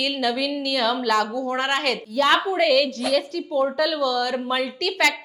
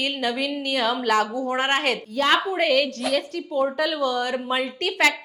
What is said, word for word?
नवीन नियम लागू होणार आहेत। यापुढे जीएसटी पोर्टलवर मल्टी फॅक्टर